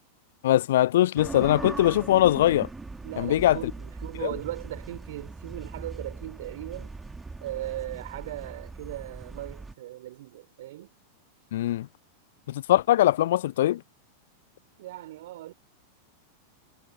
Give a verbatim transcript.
ما سمعتوش لسه، ده انا كنت بشوفه وانا صغير، لا كان بيجي على لازم التلفزيون تشوف. هو كده. دلوقتي داخلين في سيزون حاجة وتلاتين تقريبا. آه حاجة كده لايت، آه، لذيذة، فاهم؟ امم بتتفرج على افلام مصر طيب؟ يعني اه